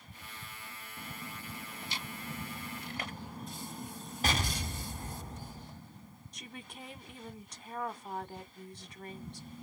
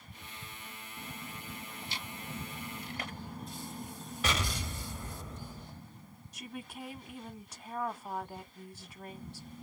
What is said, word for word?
She became even terrified at these dreams,